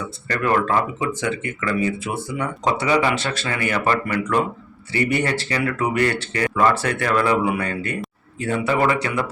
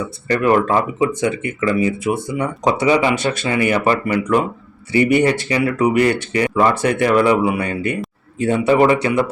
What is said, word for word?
Subscribe వాళ్ళ topic వచ్చేసరికి ఇక్కడ మీరు చూస్తున్న కొత్తగా కన్స్ట్రక్షన్ అయిన ఈ అపార్ట్మెంట్ లో three BHK and two BHK plots అయితే అవైలబుల్ ఉన్నాయండి. ఇదంతా కూడా కింద